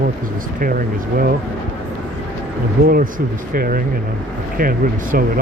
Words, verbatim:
This is fairing as well. The boiler suit is fairing, and I can't really sew it